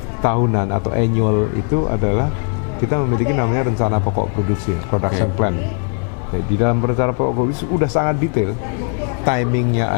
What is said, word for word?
tahunan atau annual itu adalah kita memiliki namanya rencana pokok produksi, production plan. Jadi di dalam rencana pokok produksi sudah sangat detail timingnya.